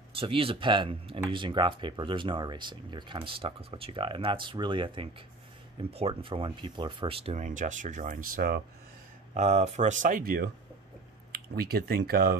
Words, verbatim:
So if you use a pen and you're using graph paper, there's no erasing. You're kind of stuck with what you got. And that's really, I think, important for when people are first doing gesture drawing. So uh, for a side view, we could think of